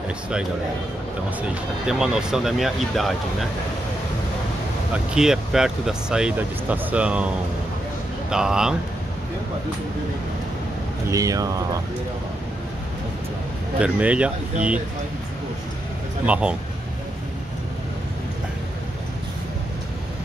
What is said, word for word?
É isso aí, galera. Então vocês já tem uma noção da minha idade, né? Aqui é perto da saída de estação da linha vermelha e marrom.